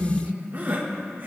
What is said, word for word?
(no speech)